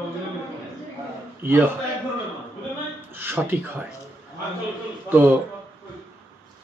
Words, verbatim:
ইয়ে হয়, সঠিক হয়। তো